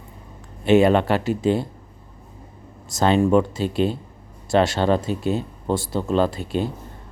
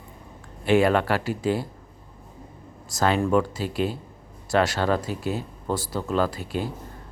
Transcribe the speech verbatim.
এই এলাকাটিতে সাইনবোর্ড থেকে, চাষারা থেকে, পোস্তকলা থেকে